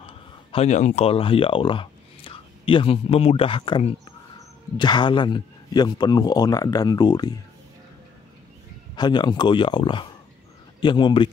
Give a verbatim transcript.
Hanya Engkaulah ya Allah yang memudahkan jalan yang penuh onak dan duri. Hanya Engkau ya Allah yang memberi